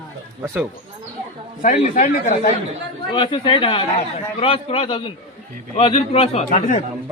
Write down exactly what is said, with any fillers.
असो साइड में साइड में करा साइड में वो असो साइड हा क्रॉस क्रॉस अजून अजून क्रॉस